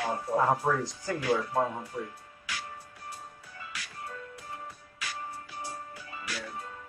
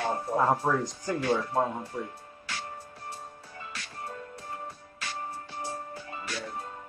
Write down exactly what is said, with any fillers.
Uh, Humphreys, singular, Marlon Humphrey.